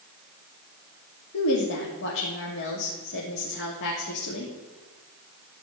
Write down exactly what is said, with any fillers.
"Who is that watching our mills?" said Missus Halifax, hastily.